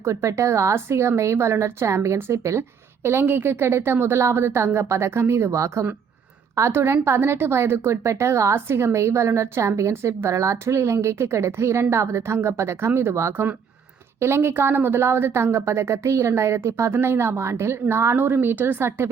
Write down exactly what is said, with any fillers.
உட்பட்ட ஆசிய மெய்வல்லுநர் சாம்பியன்ஷிப்பில் இலங்கைக்கு கிடைத்த முதலாவது தங்கப் பதக்கம் இதுவாகும். அத்துடன் பதினெட்டு வயதுக்குட்பட்ட ஆசிய மெய்வல்லுநர் சாம்பியன்ஷிப் வரலாற்றில் இலங்கைக்கு கிடைத்த இரண்டாவது தங்கப் பதக்கம் இதுவாகும். இலங்கைக்கான முதலாவது தங்கப் பதக்கத்தை இரண்டாயிரத்தி பதினைந்தாம் ஆண்டில் நானூறு மீட்டர் சட்ட